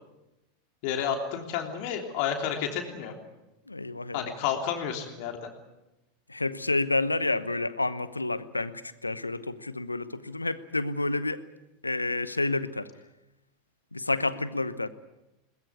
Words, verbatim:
Yere attım kendimi, ayak hareket etmiyor. Eyvah Hani eyvah. kalkamıyorsun yerden. Hep şey derler ya, böyle anlatırlar. Ben küçükken şöyle topçuydum, böyle topçuydum. Hep de bu böyle bir eee, şeyle biter. Bir sakatlıkla biter.